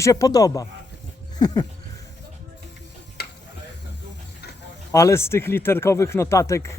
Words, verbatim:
się podoba. Ale z tych literkowych notatek